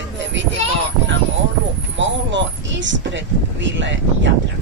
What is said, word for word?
Te vidimo na moru, molo ispred vile Jadran.